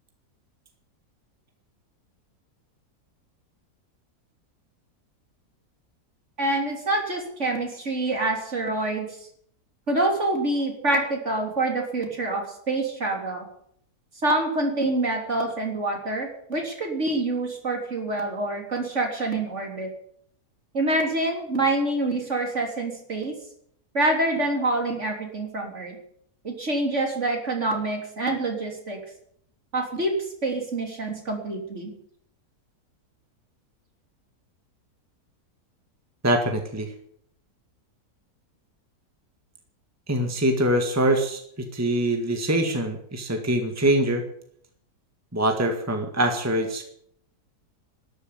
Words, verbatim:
And it's not just chemistry, asteroids could also be practical for the future of space travel. Some contain metals and water, which could be used for fuel or construction in orbit. Imagine mining resources in space rather than hauling everything from Earth. It changes the economics and logistics of deep space missions completely. Definitely. In situ resource utilization is a game changer. Water from asteroids